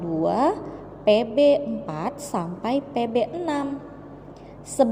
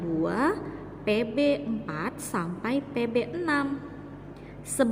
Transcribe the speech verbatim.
dua, P B empat sampai P B enam.